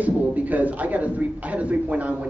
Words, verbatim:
School because I got a three, I had a three point nine one